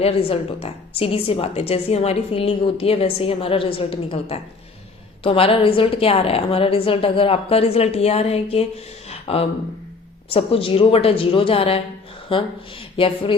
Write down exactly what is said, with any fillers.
Result होता है। सीधी सी बात है, जैसी हमारी फीलिंग होती है वैसे ही हमारा रिजल्ट निकलता है। तो हमारा रिजल्ट क्या आ रहा है? हमारा रिजल्ट, अगर आपका रिजल्ट ये आ रहा है कि सब कुछ जीरो बटा जीरो जा रहा है, हाँ, या फिर